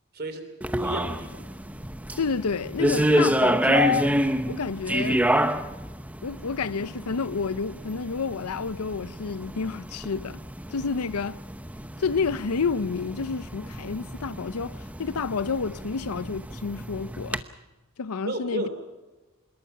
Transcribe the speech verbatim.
所以是。Um, 对对对。This is uh, Barrington D V R. 我我感觉是，反正我如反正如果我来欧洲，我是一定要去的。就是那个，就那个很有名，就是什么凯恩斯大堡礁，那个大堡礁我从小就听说过，就好像是那边。